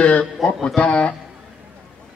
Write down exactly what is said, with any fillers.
kpọpụta